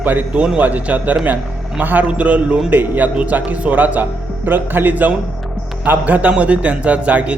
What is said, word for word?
दुपारी दोन वाजेच्या दरम्यान महारुद्र लोंढे या दुचाकी स्वाराचा ट्रक खाली जाऊन अपघातामध्ये त्यांचा जागी